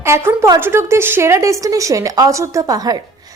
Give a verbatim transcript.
এখন পর্যটকদের সেরা ডেস্টিনেশন অযোধ্যা পাহাড়।